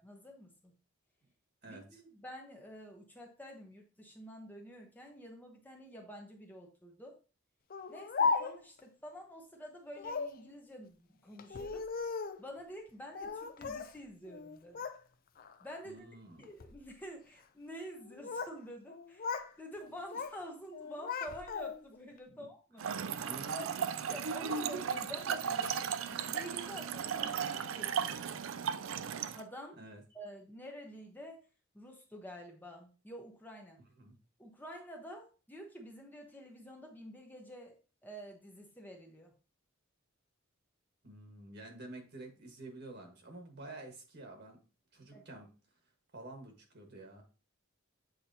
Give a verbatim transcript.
Hazır mısın? Bir Evet. gün ben e, uçaktaydım yurt dışından dönüyorken yanıma bir tane yabancı biri oturdu. Neyse tanıştık falan, o sırada böyle İngilizce konuşuyoruz. Bana dedi ki ben de Türk dizisi izliyorum dedi. Ben de dedim Hmm. ki ne izliyorsun dedim. Dedim One Thousand One falan yaptı böyle, tamam mı? Ya ben de öyleydim. Adam Evet. e, nereliydi? Rus'tu galiba. Yo, Ukrayna. Ukrayna'da diyor ki bizim diyor televizyonda Binbir Gece e, dizisi veriliyor. Hmm, yani demek direkt izleyebiliyorlarmış. Ama bu bayağı eski ya. Ben çocukken falan bu çıkıyordu ya.